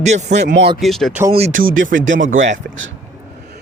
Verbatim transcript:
different markets. They're totally two different demographics.